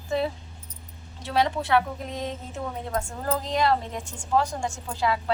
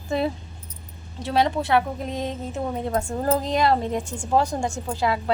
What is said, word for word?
जो मैंने पोशाकों के लिए की थी वो मेरी वसूल हो गई है और मेरी अच्छी सी बहुत सुंदर सी पोशाक